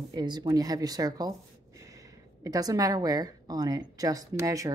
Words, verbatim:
is when you have your circle, it doesn't matter where on it, just measure